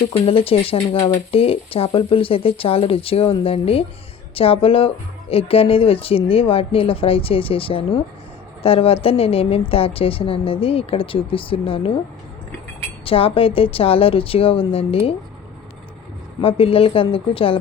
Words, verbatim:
కుండలో చేశాను కాబట్టి చేపల పులుసు అయితే చాలా రుచిగా ఉందండి. చేపలో ఎగ్ అనేది వచ్చింది, వాటిని ఇలా ఫ్రై చేసేసాను. తర్వాత నేను ఏమేమి తయారు చేశాను అన్నది ఇక్కడ చూపిస్తున్నాను. చేప అయితే చాలా రుచిగా ఉందండి. మా పిల్లలకి అందుకు చాలా